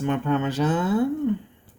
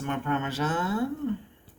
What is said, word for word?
More Parmesan.